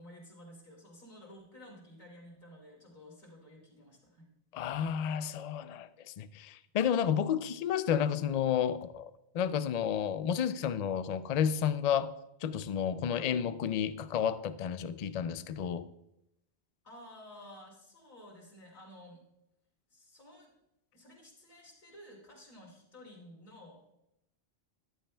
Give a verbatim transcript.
眉唾ですけど、そそのロックダウンの時イタリアに行ったので、ちょっとそういうことをよく聞いてました。はい。ああ、そうなんですね。いや、でもなんか僕聞きましたよ。なんかその、なんかその、望月さんのその彼氏さんが、ちょっとその、この演目に関わったって話を聞いたんですけど、ああ、そうですね。あの、その、それに出演してる歌手の一人の